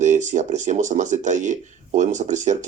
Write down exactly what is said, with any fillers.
de si apreciamos a más detalle, podemos apreciar que